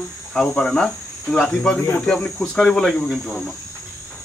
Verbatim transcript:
খাব পাৰে না কিন্তু ৰাতিপুৱা কিন্তু উঠি আপুনি খোজ কাঢ়িব লাগিব কিন্তু অলপমান